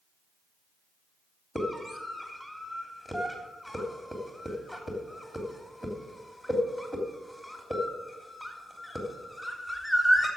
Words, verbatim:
(no speech)